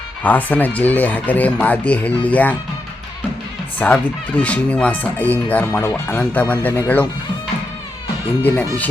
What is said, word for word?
ಹಾಸನ ಜಿಲ್ಲೆ ಹಗರೆ ಮಾದಿಹಳ್ಳಿಯ ಸಾವಿತ್ರಿ ಶ್ರೀನಿವಾಸ ಅಯ್ಯಂಗಾರ್ ಮಾಡುವ ಅನಂತ ವಂದನೆಗಳು. ಇಂದಿನ ವಿಷಯ